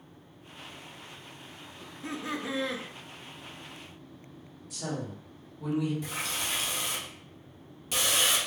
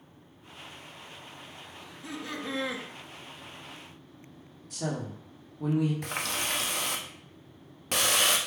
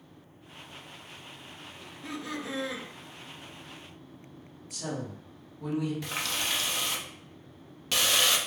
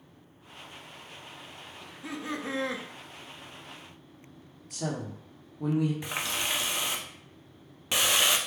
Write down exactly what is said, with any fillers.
So, when we